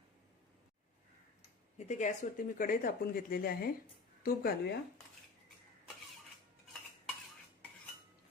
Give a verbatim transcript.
इथे गॅसवरती मी कढई तापून घेतलेली आहे. तूप घालूया.